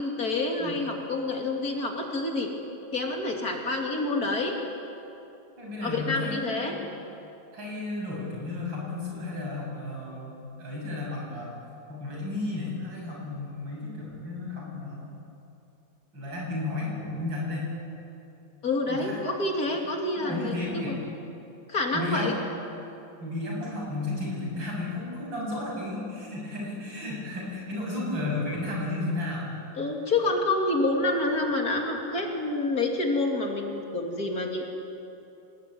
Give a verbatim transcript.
kinh tế hay học công nghệ thông tin, học bất cứ cái gì thì em vẫn phải trải qua những cái môn đấy. Bên Ở này Việt nó Nam như thay thế. thay đổi kiểu như học quân sự hay là học ờ, ấy thì là học ờ, học lễ nghi này hay học mấy cái kiểu như học uh, lời ăn tiếng nói của bên Nhật này, Ừ có đấy, thay có khi thế, có khi có là phải như thế, thế nhưng mà vì khả bởi năng vì vậy. em bởi vì em cũng học một chương trình ở Việt Nam thì cũng cũng nắm rõ được cái cái nội dung ở Việt Nam là như thế nào. Ừ, chứ còn không thì bốn năm làm sao mà đã học hết mấy chuyên môn mà mình tưởng gì mà nhỉ.